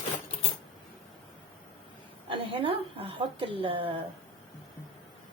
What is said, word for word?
انا هنا هحط